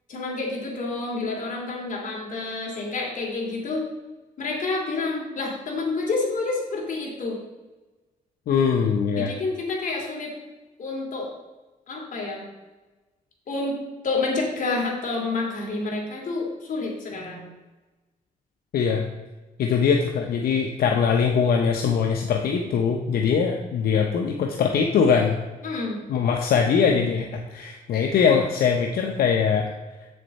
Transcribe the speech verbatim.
Jangan kayak gitu dong, dilihat orang kan nggak pantas yang kayak kayak kayak gitu. Mereka bilang, lah temanku aja semuanya seperti itu. Hmm, Jadi ya. kan kita kayak sulit untuk apa ya, untuk mencegah atau memagari mereka itu sulit sekarang. Iya. Itu dia tuh Kak. Jadi karena lingkungannya semuanya seperti itu, jadinya dia pun ikut seperti itu kan. Hmm. Memaksa dia jadinya kan. Nah, itu yang saya pikir kayak